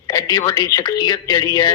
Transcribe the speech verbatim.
ਐਡੀ ਵੱਡੀ ਸ਼ਖਸੀਅਤ ਜਿਹੜੀ ਹੈ